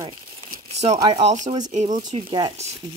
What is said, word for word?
All right. So I also was able to get